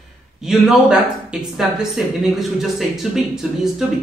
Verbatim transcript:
You know that it's not the same. In English, we just say to be. To be is to be.